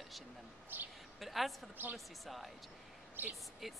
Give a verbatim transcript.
in them. But as for the policy side, it's, it's